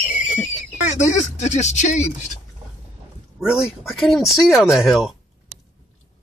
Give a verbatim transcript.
They just, they just changed. Really? I can't even see down that hill.